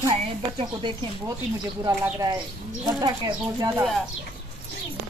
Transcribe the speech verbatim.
खाएं, बच्चों को देखें, बहुत ही मुझे बुरा लग रहा है। गड्ढा क्या बहुत ज्यादा